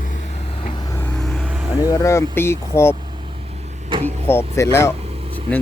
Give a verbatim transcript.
อันนี้ก็เริ่มตีขอบตีขอบเสร็จแล้ว